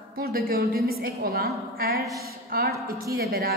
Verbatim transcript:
burada gördüğümüz ek olan er, ar eki ile beraber